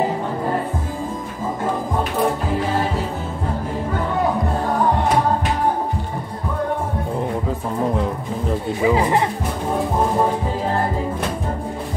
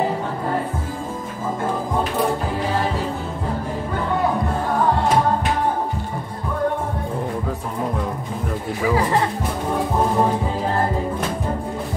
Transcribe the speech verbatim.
Oh, there's some more in the video.